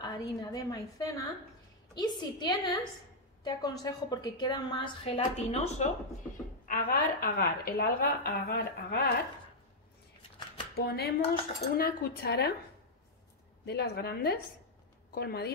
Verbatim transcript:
harina de maicena. Y si tienes, te aconsejo, porque queda más gelatinoso, agar agar, el alga agar agar. Ponemos una cuchara de las grandes colmaditas.